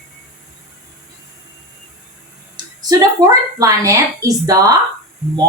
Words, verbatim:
So the fourth planet is the